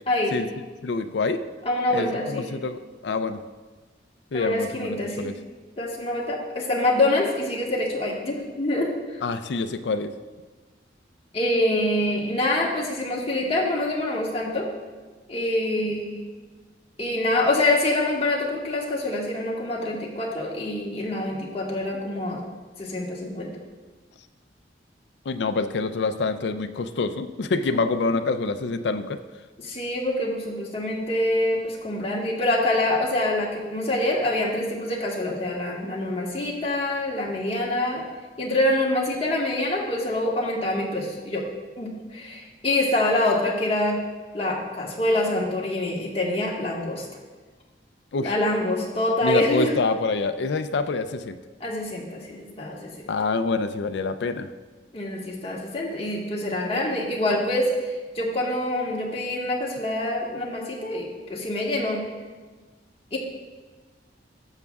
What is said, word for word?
Sí, Ahí, sí, sí lo ubico ahí. a una Ese, vuelta, no sé sí. lo. Ah, bueno. Sí, A ya una más o menos esquinita, sé cuál es. sí. Das una vuelta, está el McDonald's y sigues derecho ahí. Ah, sí, yo sé cuál es. Eh, y nada, pues hicimos filita, no nos demoramos tanto. Eh, y nada, o sea, sí era muy barato porque las cazuelas eran como a treinta y cuatro y, y en la veinticuatro era como a sesenta cincuenta. Uy, no, pues que el otro lado está entonces muy costoso. ¿Quién va a comprar una cazuela a sesenta lucas? Sí, porque pues, supuestamente pues con brandy, pero acá la, o sea, la que fuimos ayer, había tres tipos de cazuela, o sea, la, la normalcita, la mediana, y entre la normalcita y la mediana pues solo aumentaba mil pesos, y yo, "Mm". Y estaba la otra que era la cazuela Santorini y tenía langosta, Uy, la langostota, mira cómo estaba por allá. Esa sí estaba por allá a sesenta. a sesenta, sí, estaba a sesenta. Ah, bueno, sí valía la pena. En sí estaba sesenta y pues era grande. Igual pues yo cuando yo pedí una cazuela normalcita y pues sí me llenó. Y